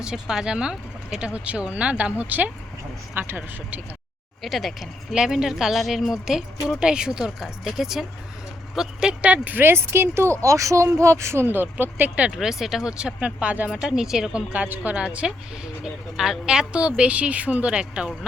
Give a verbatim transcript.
হচ্ছে পাজামা, এটা হচ্ছে ওড়না, দাম হচ্ছে আঠারোশো। ঠিক আছে, এটা দেখেন ল্যাভেন্ডার কালারের মধ্যে পুরোটাই সুতোর কাজ, দেখেছেন? প্রত্যেকটা ড্রেস কিন্তু অসম্ভব সুন্দর, প্রত্যেকটা ড্রেস। এটা হচ্ছে আপনার পাজামাটা, নিচে এরকম কাজ করা আছে, আর এত বেশি সুন্দর একটা ওড়না।